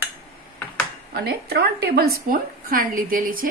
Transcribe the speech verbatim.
અને ત્રણ table spoon ખાંડ લીધેલી છે.